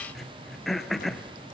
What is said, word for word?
(no speech)